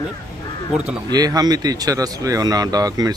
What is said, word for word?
కోరుతున్నాం. ఏ హామీ ఇచ్చారు అసలు? ఏమన్నా డాక్యుమెంట్స్